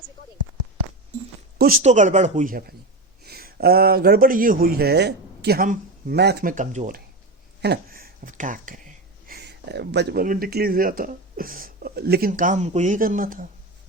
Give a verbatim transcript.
कुछ तो गड़बड़ हुई है भाई। आ, गड़बड़ ये हुई है कि हम मैथ में कमज़ोर हैं, है ना। अब क्या करें, बचपन में निकली से आता, लेकिन काम हमको यही करना था।